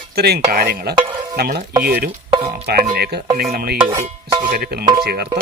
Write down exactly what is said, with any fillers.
ഇത്രയും കാര്യങ്ങൾ നമ്മൾ ഈ ഒരു പാനിലേക്ക് അല്ലെങ്കിൽ നമ്മൾ ഈ ഒരു സ്പെഷ്യലിലേക്ക് നമ്മൾ ചേർത്ത്